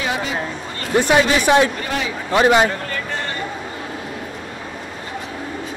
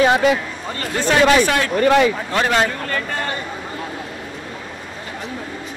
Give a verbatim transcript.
यहाँ पे this side this side और भाई